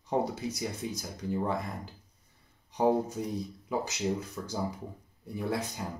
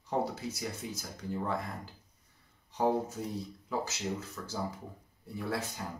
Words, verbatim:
hold the P T F E tape in your right hand. Hold the lock shield, for example, in your left hand.